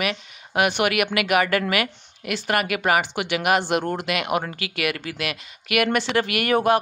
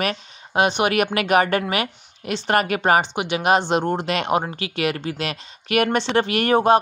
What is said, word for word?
में सॉरी अपने गार्डन में इस तरह के प्लांट्स को जगह ज़रूर दें और उनकी केयर भी दें। केयर में सिर्फ यही होगा